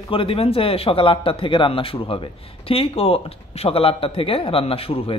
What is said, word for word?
করে দিবেন যে সকাল আটটা থেকে রান্না শুরু হবে, ঠিক ও সকাল আটটা থেকে রান্না শুরু হয়ে